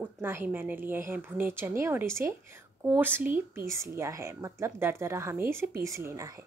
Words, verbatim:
उतना ही मैंने लिए हैं भुने चने और इसे कोर्सली पीस लिया है, मतलब दरदरा हमें इसे पीस लेना है।